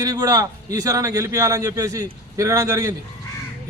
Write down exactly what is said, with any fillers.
కూడా ఈశ్వరన్న గెలిపియాలని చెప్పేసి తిరగడం జరిగింది।